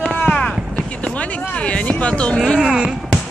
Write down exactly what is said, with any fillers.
Такие-то маленькие, они потом...